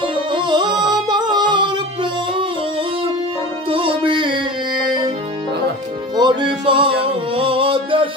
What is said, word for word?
আমার প্রাণ তুমি